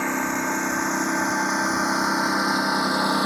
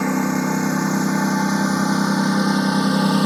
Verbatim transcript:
(no speech)